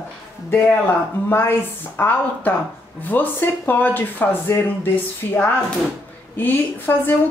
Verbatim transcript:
dela mais alta, você pode fazer um desfiado e fazer um